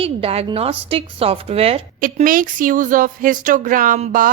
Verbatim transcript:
diagnostic software. It makes use of histogram, bar